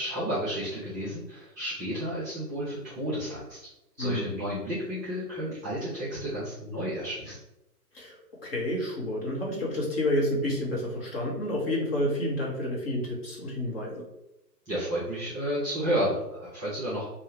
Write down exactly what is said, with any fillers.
Schauergeschichte gelesen, später als Symbol für Todesangst. Solche Mhm. neuen Blickwinkel können alte Texte ganz neu erschließen. Okay, sure. Dann habe ich, glaube ich, das Thema jetzt ein bisschen besser verstanden. Auf jeden Fall vielen Dank für deine vielen Tipps und Hinweise. Ja, freut mich, äh, zu hören. Äh, falls du da noch